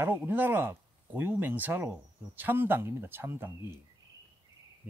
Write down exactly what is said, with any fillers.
바로 우리나라 고유 맹사로 그 참당귀입니다. 참당귀.